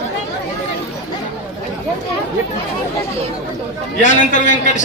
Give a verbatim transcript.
यानंतर व्यंकट